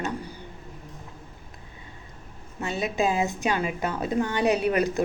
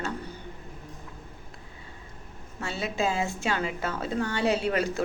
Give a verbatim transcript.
നല്ല ടേസ്റ്റാണ് കേട്ടോ. ഒരു നാലല്ലി വെളുത്തുള്ളി